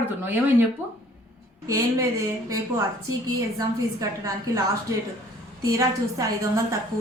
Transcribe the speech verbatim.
ఏమని చెప్పు. ఏం లేదే, రేపు అచ్చికి ఎగ్జామ్ ఫీజు కట్టడానికి లాస్ట్ డేట్. తీరా చూస్తే ఐదు వందలు తక్కువ